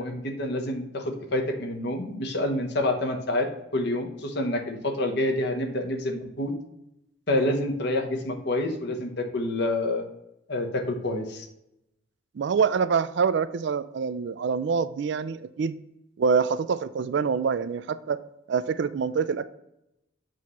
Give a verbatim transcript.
مهم جدًا لازم تاخد كفايتك من النوم، مش أقل من سبع، تمن ساعات كل يوم، خصوصًا إنك الفترة الجاية دي هنبدأ نبذل مجهود، فلازم تريّح جسمك كويس ولازم تاكل آآ تاكل كويس. ما هو انا بحاول اركز على على ال- على النقط دي يعني اكيد، وحاططها في الحسبان والله يعني. حتى آه، فكره منطقه الاكل